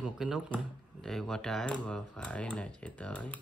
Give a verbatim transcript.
một cái nút nữa đây, qua trái và phải nè, chạy tới